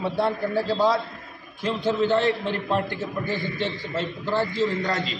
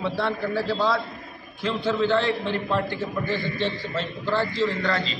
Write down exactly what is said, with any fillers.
मतदान करने के बाद खींवसर विधायक मेरी पार्टी के प्रदेश अध्यक्ष भाई पुखराज जी और इंदिरा जी